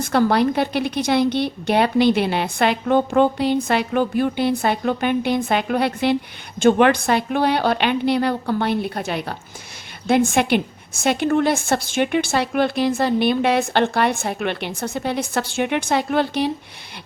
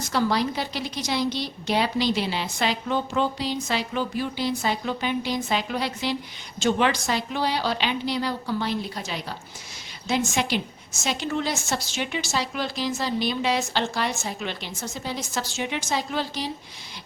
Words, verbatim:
Combine करके लिखी जाएंगी, गैप नहीं देना है। साइक्लोप्रोपेन, साइक्लोब्यूटेन, साइक्लोपेंटेन, साइक्लोहेक्सेन, जो वर्ड साइक्लो है और एंड नेम है वो कंबाइन लिखा जाएगा। देन सेकंड सेकंड रूल है सबस्ट्रेटेड cycloalkanes are named as alkyl साइक्लोअल्केन। सबसे पहले सबस्ट्रेटेड साइक्लोअल्केन